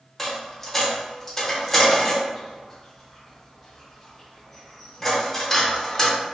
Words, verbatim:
(no speech)